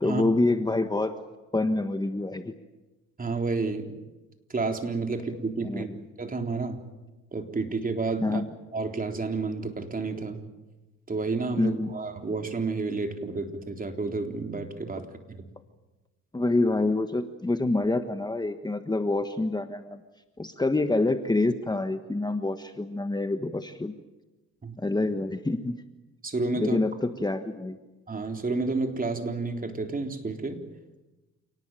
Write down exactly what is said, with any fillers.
तो वो भी हाँ एक भाई बहुत फन मेमोरी भी भाई। हाँ वही, क्लास में मतलब कि पीटी हाँ पीरियड होता था हमारा, तो पीटी के बाद हाँ और क्लास जाने मन तो करता नहीं था, तो वही ना हम लोग हम्म, वॉशरूम में ही लेट कर देते थे, जाकर उधर बैठ के बात करते थे। वही भाई, वो जो वो जो मजा था ना भाई, कि मतलब वॉशरूम जाने में, उसका भी एक अलग क्रेज था भाई, कि ना वॉशरूम ना मैं वॉशरूम, अलग भाई। शुरू में तो लेकिन अब तो क्या ही भाई। हाँ शुरू में तो हम लोग क्लास बंक नहीं करते थे स्कूल के,